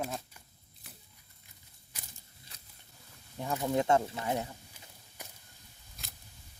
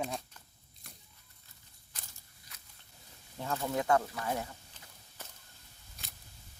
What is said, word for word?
นะครับนี่ครับผมจะตัดไม้เลยครับ